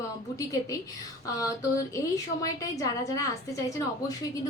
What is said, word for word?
বুটিকেতেই। তো এই সময়টায় যারা যারা আসতে চাইছেন অবশ্যই কিন্তু